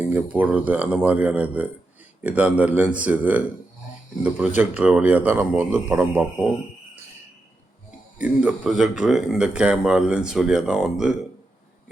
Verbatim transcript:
இங்கே போடுறது அந்த மாதிரியான இது இது அந்த லென்ஸ். இது இந்த ப்ரொஜெக்டர் வழியாக தான் நம்ம வந்து படம் பார்ப்போம். இந்த ப்ரொஜெக்டரு இந்த கேமரா லென்ஸ் வழியாக தான் வந்து